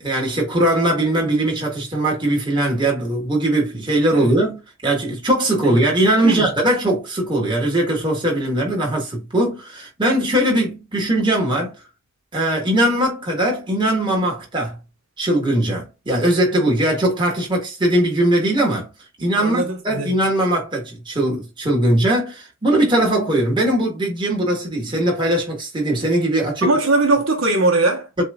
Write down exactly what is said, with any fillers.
Yani işte Kur'an'la bilmem bilimi çatıştırmak gibi filan diye bu bu gibi şeyler oluyor. Yani çok sık oluyor. Yani inanılmayacak kadar çok sık oluyor. Yani özellikle sosyal bilimlerde daha sık bu. Ben şöyle bir düşüncem var. Ee, inanmak kadar inanmamakta çılgınca. Yani özetle bu. Yani çok tartışmak istediğim bir cümle değil ama inanmak Anladım. kadar Evet. inanmamakta çı- çıl- çılgınca. Bunu bir tarafa koyuyorum. Benim bu dediğim burası değil. Seninle paylaşmak istediğim, senin gibi açık Ama şuna bir nokta koyayım oraya.